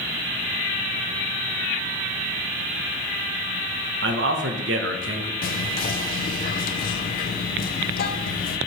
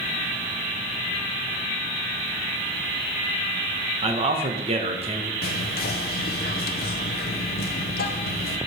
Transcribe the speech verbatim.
I've offered to get her a King.